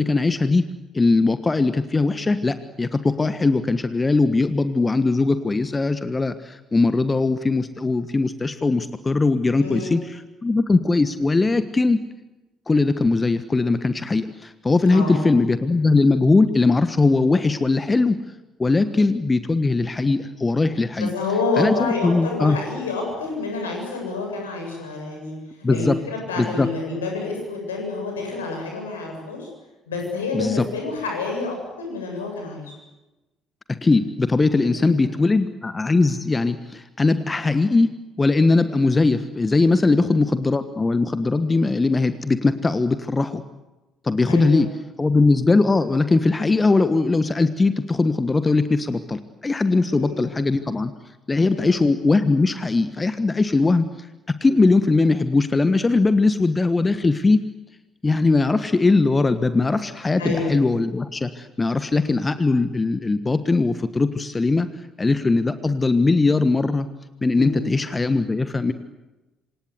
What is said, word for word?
كان عايشها دي الوقائع اللي كانت فيها وحشة، لأ، هي كانت وقائع حلوة، كان شغّال وبيقبض وعنده زوجة كويسة شغّالة ممرضة وفي مست وفي مستشفى ومستقر والجيران كويسين، كل ده كان كويس، ولكن كل ده كان مزيف، كل ده ما كانش حقيقة. فهو في نهاية الفيلم آه. بيتوجه للمجهول اللي ما يعرفش هو وِحِش والّا حلو، ولكن بيتوجه للحقيقة، هو رايح للحقيقة. بس هو فأنا شايف واقع إن قدّامه آه. حقيقي أكتر من العيشة اللي هو كان عايشها، يعني الفكرة بالضبط، بتاعة ال بالضبط. الباب الأسود ده اللي هو داخل على حاجة ما يعرفهاش، بس هي بالنسبة بالضبط. له حقيقية أكتر من اللي هو كان عايشه. أكيد، بطبيعة الإنسان بيتولد ع عايز يعني أنا أبقى حقيقي والّا إن أنا أبقى مزيف، زي مثلًا اللي بياخد مخدرات، ما هو المخدرات دي ما ليه ما هي بتمتّعه وبتفرّحه، طَب بياخدها ليه؟ أيوه. هو بالنسبة له آه، ولكن في الحقيقة هو لو لو سألتيه أنت بتاخد مخدرات هيقول لِك نفسي أبطّلها، أي حد نفسه يبطّل الحاجة دي طبعًا، لأن هي بتعيشه وَهْم مش حقيقي، فأي حد عايش الوَهْم أكيد مليون في المِيّة ما يحبوش، فلمّا شاف الباب الأسود ده هو داخل فيه، يعني ما يعرفش إيه اللي ورا الباب، ما يعرفش الحياة تبقى أيوه. حلوة والّا وحشة، ما يعرفش، لكن عقله ال ال الباطن وفطرته السليمة قالت له إن ده أفضل مليار مرّة من إن أنت تعيش حياة مزيفة م